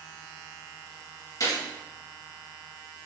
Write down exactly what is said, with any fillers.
(no speech)